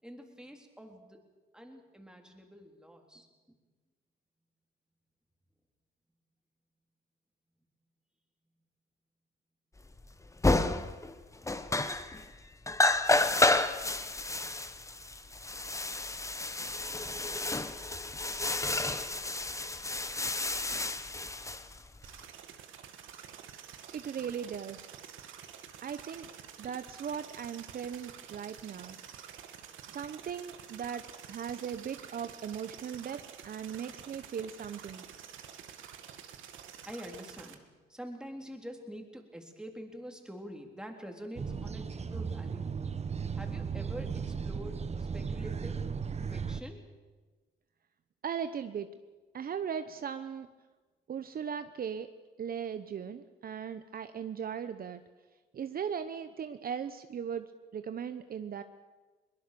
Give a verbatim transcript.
in the face of the unimaginable loss. It really does. I think that's what I'm feeling right now. Something that has a bit of emotional depth and makes me feel something. I understand. Sometimes you just need to escape into a story that resonates on a deeper value. Have you ever explored speculative fiction? A little bit. I have read some Ursula K. Le Guin and I enjoyed that. Is there anything else you would recommend in that?